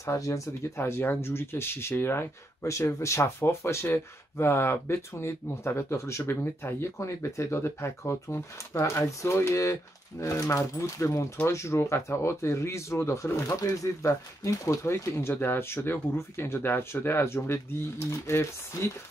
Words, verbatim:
جنس دیگه ترجیحاً جوری که شیشه‌ای رنگ باشه و شفاف باشه و بتونید محتویات داخلش رو ببینید، تهیه کنید به تعداد پک هاتون و اجزای مربوط به مونتاژ رو، قطعات ریز رو داخل اونها بریزید و این کد هایی که اینجا درج شده، حروفی که اینجا درج شده از جمله دی ای اف سی